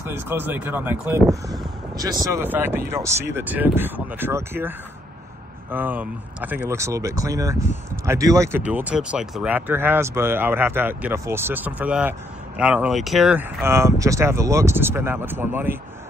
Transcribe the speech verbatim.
as close as they could on that clip, just so the fact that you don't see the tip on the truck here. Um, I think it looks a little bit cleaner. I do like the dual tips like the Raptor has, but I would have to get a full system for that. And I don't really care, um, just to have the looks to spend that much more money.